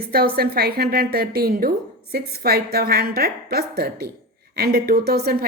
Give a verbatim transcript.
six thousand five hundred thirty into six, five hundred plus thirty. And two thousand five